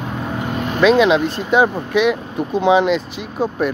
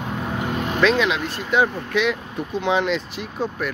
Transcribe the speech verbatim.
Vengan a visitar porque Tucumán es chico, pero